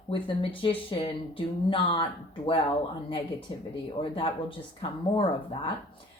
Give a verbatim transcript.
with the Magician, do not dwell on negativity, or that will just come more of that.